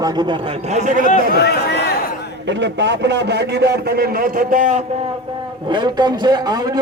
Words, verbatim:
ભાગીદાર થાય થાય છે કે નથી થતા? એટલે પાપના ભાગીદાર તમે ન થતા વેલકમ છે, આવજો.